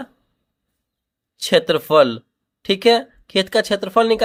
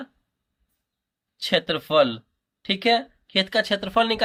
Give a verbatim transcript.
क्षेत्रफल, ठीक है, खेत का क्षेत्रफल निकाल